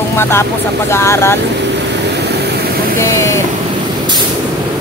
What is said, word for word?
matapos ang pag-aaral, kundi